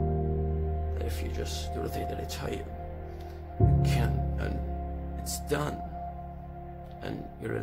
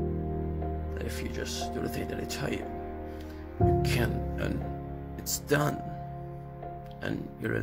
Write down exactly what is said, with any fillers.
that if you just do the thing that they tell you, you can, and it's done, and you're